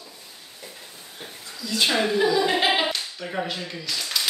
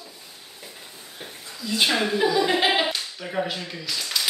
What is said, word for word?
You trying to do that? Like, got a showcase.